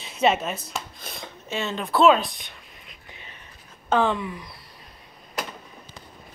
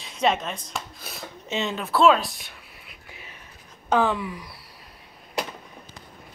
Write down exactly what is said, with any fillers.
yeah, guys. And of course, um,